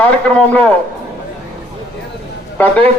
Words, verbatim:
కార్యక్రమంలో పెద్ద